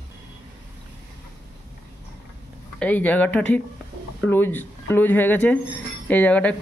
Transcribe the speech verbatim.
এই জায়গাটা ঠিক লুজ লুজ হয়ে গেছে, এই জায়গাটা